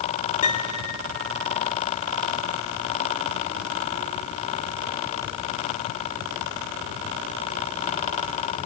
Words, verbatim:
(no speech)